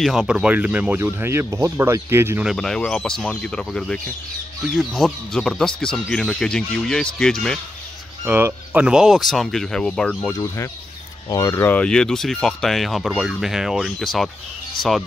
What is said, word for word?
यहाँ पर वाइल्ड में मौजूद हैं। ये बहुत बड़ा केज इन्होंने बनाया हुआ है। आप आसमान की तरफ अगर देखें तो ये बहुत ज़बरदस्त किस्म की इन्होंने केजिंग की हुई है। इस केज में अनवाओ अक़साम के जो है वो बर्ड मौजूद हैं और ये दूसरी फ़ाख्ताएँ यहाँ पर वाइल्ड में हैं और इनके साथ साथ